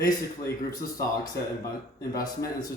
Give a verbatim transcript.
basically groups of stocks that investment institutions